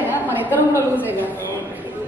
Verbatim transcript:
మన ఇద్దరం కూడా లూజ్ అయినా